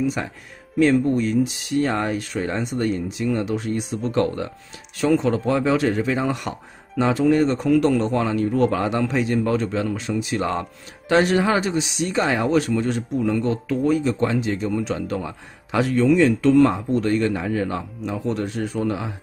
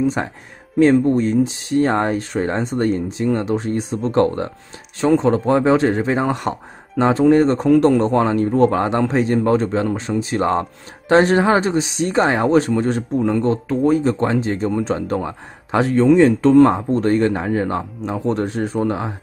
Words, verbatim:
精彩，面部银漆啊，水蓝色的眼睛呢，都是一丝不苟的。胸口的博爱标志也是非常的好。那中间这个空洞的话呢，你如果把它当配件包，就不要那么生气了啊。但是它的这个膝盖啊，为什么就是不能够多一个关节给我们转动啊？他是永远蹲马步的一个男人啊，那或者是说呢啊。